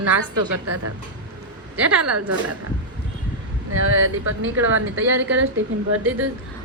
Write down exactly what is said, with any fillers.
નાસ્તો કરતા હતા, જેઠાલાલ જોતા હતા. ને હવે દીપક નીકળવાની તૈયારી કરે છે, ટિફિન ભરી દીધું.